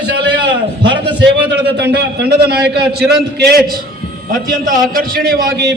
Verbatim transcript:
ಶಾಲೆಯ ಭಾರತ ಸೇವಾದಳದ ತಂಡ ತಂಡದ ನಾಯಕ ಚಿರಂತ್ ಕೆಎಚ್ ಅತ್ಯಂತ ಆಕರ್ಷಣೀಯವಾಗಿ